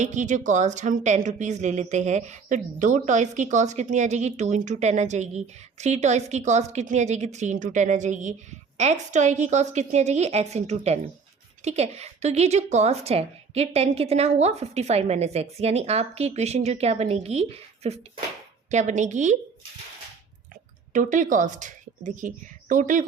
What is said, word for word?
की जो कॉस्ट हम टेन रुपीज़ ले लेते हैं, तो दो टॉयज़ की कॉस्ट कितनी आ जाएगी, टू इंटू टेन आ जाएगी। थ्री टॉयज़ की कॉस्ट कितनी आ जाएगी, थ्री इंटू टेन आ जाएगी। एक्स टॉय की कॉस्ट कितनी आ जाएगी, एक्स इंटू टेन। ठीक है, तो ये जो कॉस्ट है ये टेन कितना हुआ, फिफ्टी फाइव माइनस एक्स, यानी आपकी इक्वेशन जो क्या बनेगी, फिफ्टी क्या बनेगी, टोटल कॉस्ट, देखिए टोटल